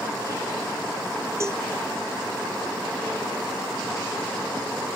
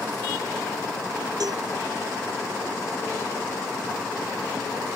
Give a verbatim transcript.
(no speech)